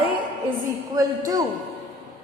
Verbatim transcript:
is equal to